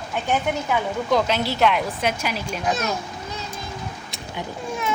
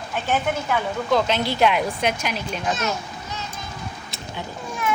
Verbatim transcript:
कैसे निकालो, रुको, कंघी का है, उससे अच्छा निकलेगा। दो, अरे